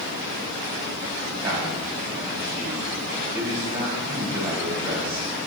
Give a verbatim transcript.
It is not you that I will address.